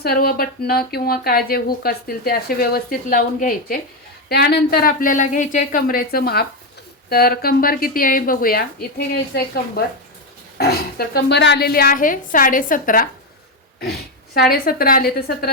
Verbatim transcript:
सर्व बटणं किंवा काय जे हुक असतील ते असे व्यवस्थित लावून घ्यायचे। त्यानंतर आपल्याला घ्यायचे आहे कमरेचं माप। तर कंबर किती आहे बघूया। इथे घ्यायचं आहे कंबर, तर कंबर आलेली आहे साडे सतरा साडे सतरा आले तर सतरा